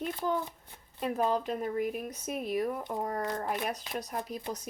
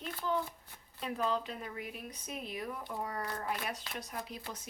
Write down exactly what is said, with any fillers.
people involved in the reading see you, or I guess just how people see